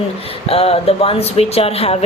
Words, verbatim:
uh, the ones which are having